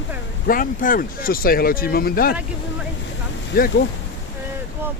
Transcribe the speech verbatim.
Grandparents. Grandparents. So say hello to your mum and dad. Can I give them my Instagram? Yeah, go on. Uh, well,